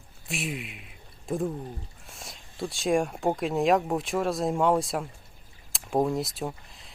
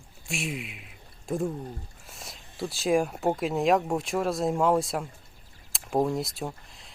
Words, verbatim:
Тут ще поки ніяк, бо вчора займалися повністю